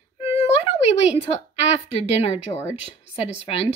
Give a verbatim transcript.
Why don't we wait until after dinner, George, said his friend.